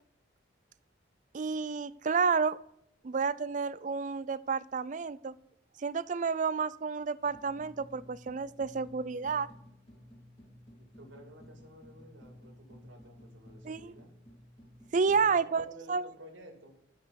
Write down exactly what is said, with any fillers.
Y claro, voy a tener un departamento. Siento que me veo más con un departamento por cuestiones de seguridad. ¿Tú crees que en la casa de seguridad, pero tú contratas personas de Sí, seguridad? sí hay, pero tú Depende de tu sabes, proyecto.